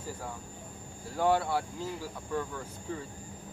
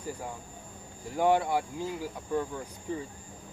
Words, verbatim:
says, um, the Lord hath mingled a perverse spirit